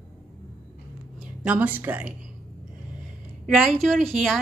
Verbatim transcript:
নমস্কাৰ। ৰাইজৰ হিয়া